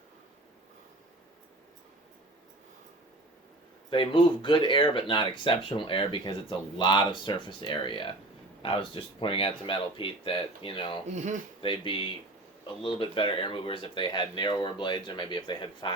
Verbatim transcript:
They move good air, but not exceptional air because it's a lot of surface area. I was just pointing out to Metal Pete that, you know, mm-hmm. they'd be a little bit better air movers if they had narrower blades or maybe if they had fine